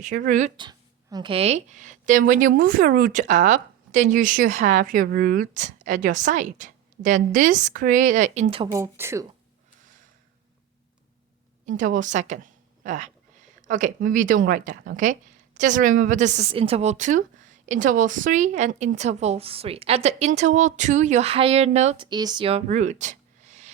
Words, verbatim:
your root, okay? Then when you move your root up, then you should have your root at your side. Then this create an interval two. Interval second. Ah. Okay, maybe don't write that, okay? Just remember this is interval two, interval three, and interval three. At the interval two, your higher note is your root.